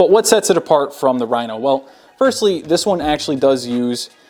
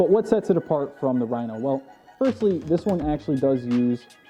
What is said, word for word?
But what sets it apart from the Rhino? Well, firstly, this one actually does use